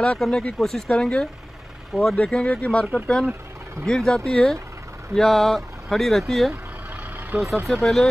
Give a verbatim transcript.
करने की कोशिश करेंगे और देखेंगे कि मार्कर पेन गिर जाती है या खड़ी रहती है। तो सबसे पहले